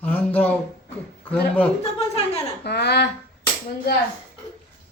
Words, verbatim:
आनंदराव क्रमराव तुमचं पण सांगा ना. हा मंजा